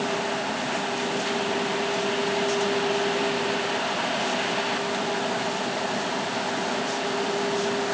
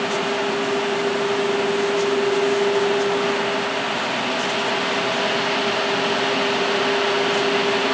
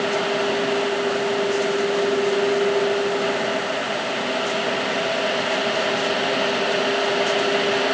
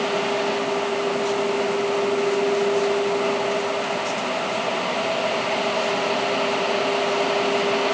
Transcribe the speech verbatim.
(no speech)